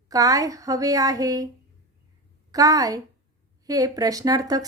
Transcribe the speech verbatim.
काय हवे आहे? काय हे प्रश्नार्थक